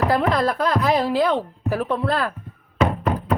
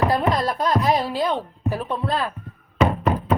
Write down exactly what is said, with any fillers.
Kita mo na, laka. Ay, ang niyog. Talupa mo na.